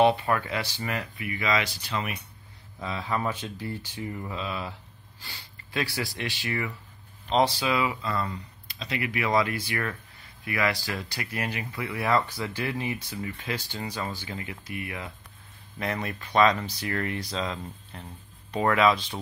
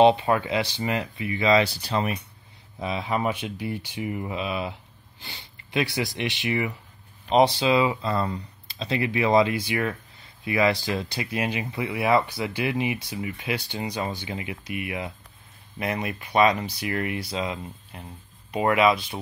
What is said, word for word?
ballpark estimate for you guys to tell me uh, how much it'd be to uh, fix this issue. Also, um, I think it'd be a lot easier for you guys to take the engine completely out, because I did need some new pistons. I was going to get the uh, Manley Platinum Series um, and bore it out just a